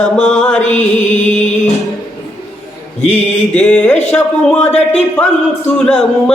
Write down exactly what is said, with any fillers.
మారి ఈ దేశపు మొదటి పంతులమ్మ